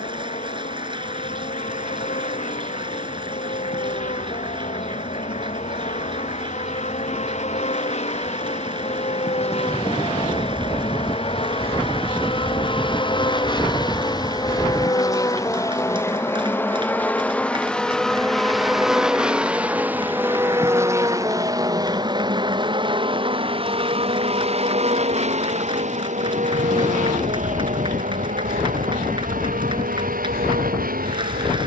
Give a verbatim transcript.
(no speech)